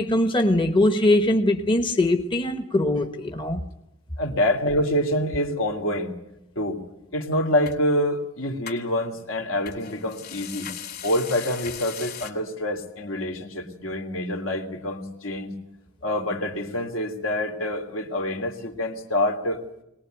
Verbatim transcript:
becomes a negotiation between safety and growth, you know. And that negotiation is ongoing too. It's not like uh, you heal once and everything becomes easy. Old pattern resurface under stress in relationships during major life becomes change. Uh, but the difference is that uh, with awareness you can start uh,